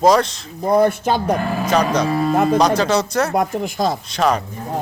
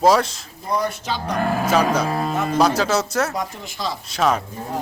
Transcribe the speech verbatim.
বয়স বয়স চার দাঁত চার দাঁত বাচ্চাটা হচ্ছে বাচ্চাটা ষাট ষাট